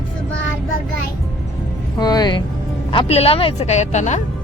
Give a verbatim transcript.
होय आपल्याला आणायचं का येताना?